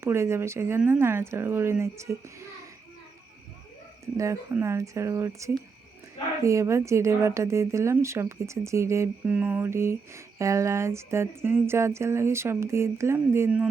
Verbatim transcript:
পুড়ে যাবে, সেই জন্য নাড়াচাড়া করে নিচ্ছি। দেখো নাড়াচাড়া করছি। দিয়ে এবার জিরে বাটা দিয়ে দিলাম, সব কিছু জিরে, মৌরি, এলাচ, দারচিনি যা যা লাগে সব দিয়ে দিলাম। দিয়ে নুন